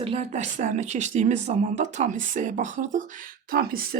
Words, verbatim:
Dərslərini keçdiyimiz zaman da tam hissəyə baxırdıq. Tam hissə